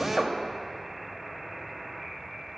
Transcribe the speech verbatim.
(no speech)